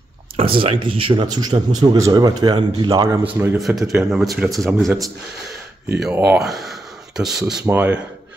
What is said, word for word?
Das ist eigentlich ein schöner Zustand, muss nur gesäubert werden, die Lager müssen neu gefettet werden, dann wird es wieder zusammengesetzt. Ja, das ist mal